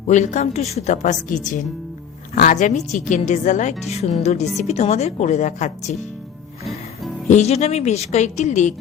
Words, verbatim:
Welcome to সুতাপাস kitchen. আজ আমি chicken rezala একটি সুন্দর রেসিপি তোমাদের করে দেখাচ্ছি। এই জন্য আমি বেশ কয়েকটি লেগ